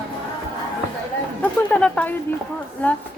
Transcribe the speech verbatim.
Napunta na tayo dito. Last